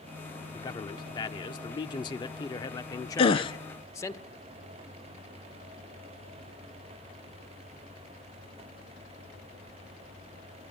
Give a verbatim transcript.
The government, that is, the regency that Peter had left in charge, sent...